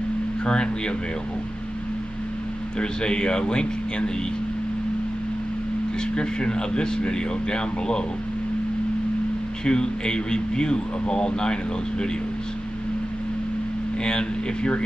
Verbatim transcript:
currently available. There's a uh, link in the description of this video down below to a review of all nine of those videos. And if you're